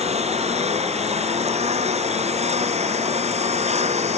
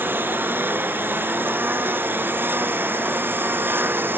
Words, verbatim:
(no speech)